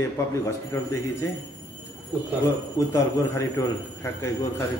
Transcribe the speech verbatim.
public हस्पिटलदेखि चाहिँ उत्तर उत्तर गोर्खाली टोल ठ्याक्कै गोर्खाली